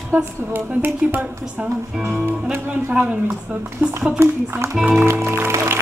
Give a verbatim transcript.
festivals, and thank you, Bart, for sound, and everyone for having me. So this is called Drinking Song.